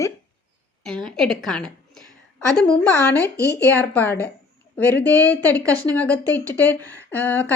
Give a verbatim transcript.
എടുക്കുകയാണ്. അത് മുമ്പാണ് ഈ ഏർപ്പാട്. വെറുതെ തടിക്കഷ്ണം അകത്ത് ഇട്ടിട്ട്